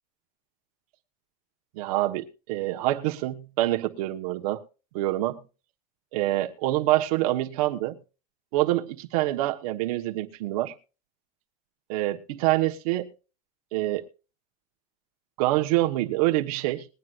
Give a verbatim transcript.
Ya abi, eee, haklısın. Ben de katılıyorum bu arada bu yoruma. Eee, onun başrolü Amir Khan'dı. Bu adamın iki tane daha, yani benim izlediğim filmi var. Eee, bir tanesi eee, Ganjua mıydı? Öyle bir şey.